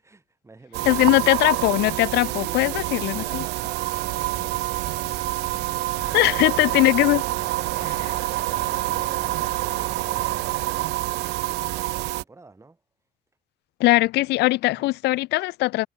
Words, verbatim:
Es que no te atrapó, no te atrapó. Puedes decirle, ¿no? Te tiene que... temporadas, ¿no? Claro que sí. Ahorita, justo ahorita se está tratando